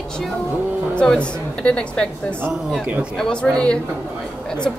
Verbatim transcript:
So it's I didn't expect this. Oh, okay, yeah. okay. I was really surprised